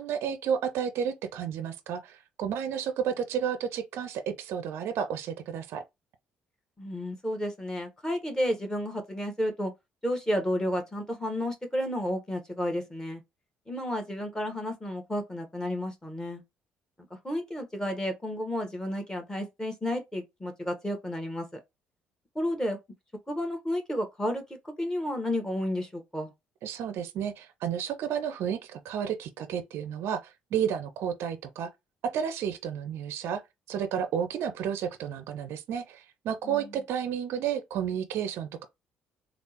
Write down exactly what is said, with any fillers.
どんな影響を与えてるって感じますか？こう前の職場と違うと実感したエピソードがあれば教えてください。うーん、そうですね。会議で自分が発言すると、上司や同僚がちゃんと反応してくれるのが大きな違いですね。今は自分から話すのも怖くなくなりましたね。なんか雰囲気の違いで今後も自分の意見を大切にしないっていう気持ちが強くなります。ところで、職場の雰囲気が変わるきっかけには何が多いんでしょうか？そうですね。あの、職場の雰囲気が変わるきっかけっていうのは、リーダーの交代とか、新しい人の入社、それから大きなプロジェクトなんかなんですね。まあ、こういったうん、タイミングでコミュニケーションとか